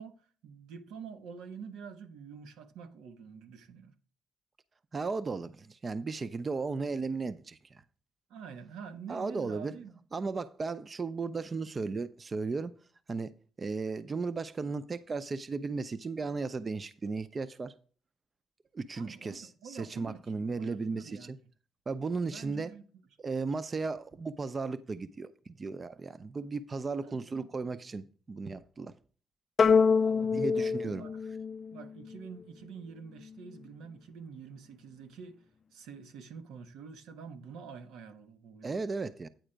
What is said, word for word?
diploma olayını birazcık yumuşatmak olduğunu düşünüyorum. Ha, o da olabilir. Yani bir şekilde o onu elimine edecek yani. Aynen. Ha, Ha, o da nedir olabilir. abi? Ama bak ben şu burada şunu söylü- söylüyorum. Hani e, Cumhurbaşkanının tekrar seçilebilmesi için bir anayasa değişikliğine ihtiyaç var. Abi Üçüncü o, kez o seçim yapılır. hakkının O yapılır verilebilmesi için. yani. Ve bunun için Bence o de yapılır. e, masaya bu pazarlıkla gidiyor gidiyorlar yani. Bu bir pazarlık unsuru koymak için bunu yaptılar Abi diye düşünüyorum. bak bak iki bin, iki bin yirmi beşteyiz, bilmem iki bin yirmi sekizdeki se- seçimi konuşuyoruz. İşte ben buna ay ayar oluyorum. Evet, evet ya.